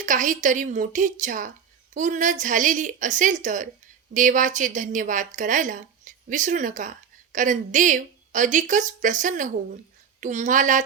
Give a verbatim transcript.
काहीतरी मोठी इच्छा पूर्ण झालेली असेल तर देवाचे धन्यवाद करायला विसरू नका, कारण देव अधिकच प्रसन्न होऊन तुम्हाला